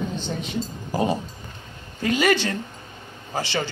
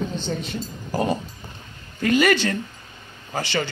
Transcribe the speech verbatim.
Organization. Hold on. Religion, I showed you.